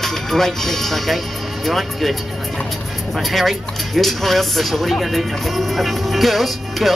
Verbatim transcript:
Great pitch, okay? You right? Good. Okay. Right, Harry, you're the choreographer, so what are you going to do? Okay. Um, girls, girls.